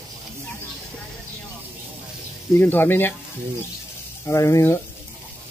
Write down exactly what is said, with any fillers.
มีเงินถอนไหมเนี่ยอะไรไม่เยอะ